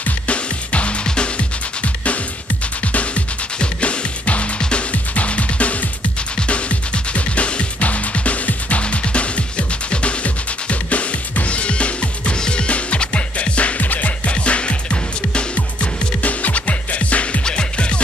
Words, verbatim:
(no speech)